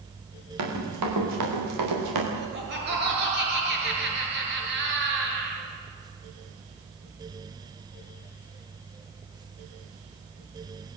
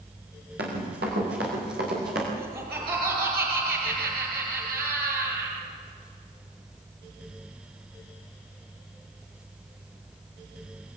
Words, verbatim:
(no speech)